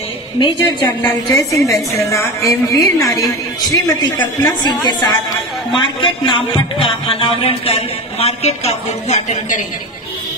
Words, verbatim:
Major general जय सिंह बैंसला एवं वीर नारी श्रीमती कल्पना सिंह के साथ मार्केट नामपट का अनावरण कर मार्केट का उद्घाटन करें।